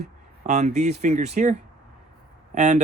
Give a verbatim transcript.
on these fingers here, and